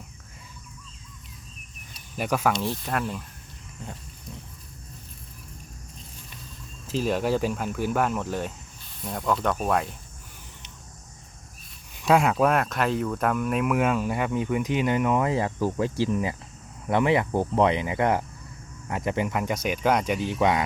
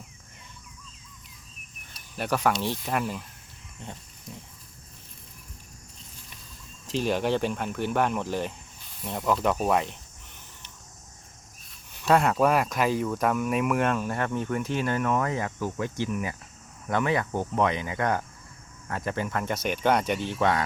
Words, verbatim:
แล้วก็ฝั่งนี้อีกก้านหนึ่งนะครับที่เหลือก็จะเป็นพันธุ์พื้นบ้านหมดเลยนะครับออกดอกไวถ้าหากว่าใครอยู่ตามในเมืองนะครับมีพื้นที่น้อยๆอยากปลูกไว้กินเนี่ยแล้วไม่อยากปลูกบ่อยนะก็อาจจะเป็นพันธุ์เกษตรก็อาจจะดีกว่า